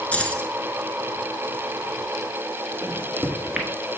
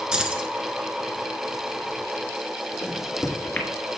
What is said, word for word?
(no speech)